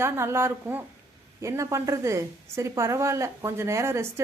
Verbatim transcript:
நல்லாயிருக்கும். என்ன பண்ணுறது, சரி பரவாயில்ல, கொஞ்சம் நேரம் ரெஸ்ட்